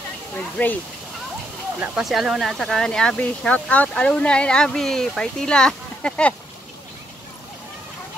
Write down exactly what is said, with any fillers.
with Grace. Wala pa si Alona at saka ni Abby. Shout out Alona and Abby. Paitila.